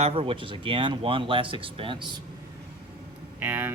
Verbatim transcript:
cover, which is again one less expense. And